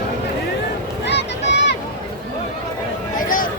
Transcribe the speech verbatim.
Teman. Teman. Ayo.